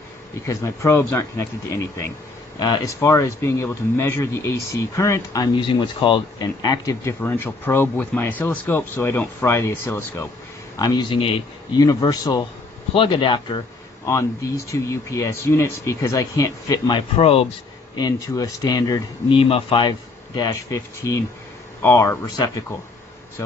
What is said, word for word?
because my probes aren't connected to anything. Uh, as far as being able to measure the A C current, I'm using what's called an active differential probe with my oscilloscope, so I don't fry the oscilloscope. I'm using a universal plug adapter on these two U P S units because I can't fit my probes into a standard NEMA five dash fifteen R receptacle.